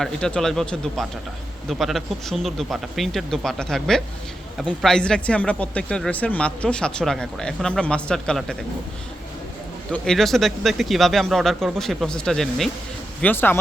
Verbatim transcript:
আর এটা চলে আসবে হচ্ছে দোপাট্টাটা দোপাট্টাটা খুব সুন্দর দোপাট্টা প্রিন্টেড দোপাট্টা থাকবে এবং প্রাইস রাখছি আমরা প্রত্যেকটা ড্রেসের মাত্র সাতশো টাকা করে। এখন আমরা মাস্টার্ড কালারটা দেখব। তো এই ড্রেসটা দেখতে দেখতে কীভাবে আমরা অর্ডার করবো সেই প্রসেসটা জেনে নেই। ভিউয়ার্সটা